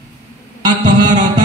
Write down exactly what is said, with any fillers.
at-taharata